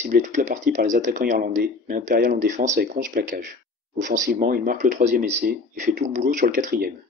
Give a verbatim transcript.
ciblait toute la partie par les attaquants irlandais, mais Imperial en défense avec onze plaquages. Offensivement, il marque le troisième essai et fait tout le boulot sur le quatrième.